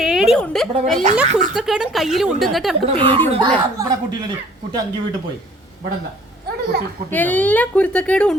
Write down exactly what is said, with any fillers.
പേടിയുണ്ട്, എല്ലാ കുരുത്തക്കേടും കയ്യിലും ഉണ്ട്. എന്നിട്ട് നമുക്ക് പേടിയുണ്ട്. എല്ലാ കുരുത്തക്കേടും ഉണ്ട്.